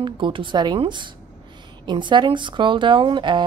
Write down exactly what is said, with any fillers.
Go to settings. In settings, scroll down and